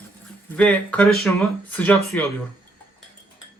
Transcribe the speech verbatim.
ve karışımı sıcak suya alıyorum.